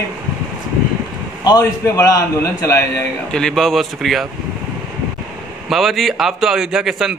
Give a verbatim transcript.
और इस पे बड़ा आंदोलन चलाया जाएगा। चलिए बहुत बहुत शुक्रिया। बाबा जी, आप तो अयोध्या के संत